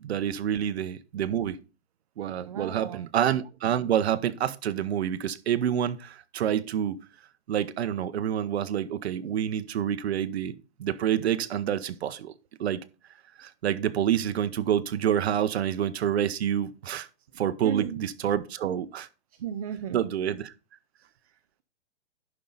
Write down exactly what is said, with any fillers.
that is really the the movie, what what happened, Wow. and and what happened after the movie, because everyone tried to, like, I don't know, everyone was like, okay, we need to recreate the the Project X, and that's impossible. like like the police is going to go to your house and is going to arrest you for public disturb, so don't do it.